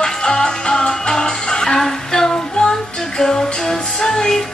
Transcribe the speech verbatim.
I don't want to go to sleep.